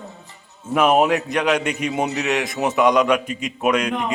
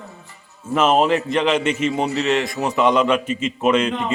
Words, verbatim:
না, অনেক জায়গায় দেখি মন্দিরে সমস্ত আলাদা টিকিট করে।